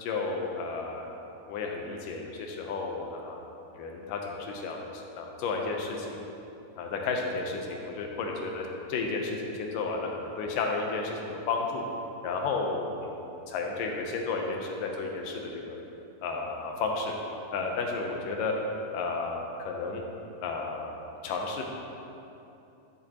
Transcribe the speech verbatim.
就呃，我也很理解，有些时候呃，人他总是想呃做完一件事情，呃，再开始一件事情，我就或者觉得这一件事情先做完了，可能对下面一件事情有帮助，然后、嗯、采用这个先做一件事再做一件事的这个呃方式，呃，但是我觉得呃，可能呃尝试。